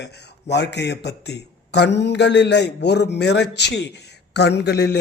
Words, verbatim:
வாழ்க்கையை பற்றி. கண்களிலே ஒரு மிரட்சி, கண்களிலே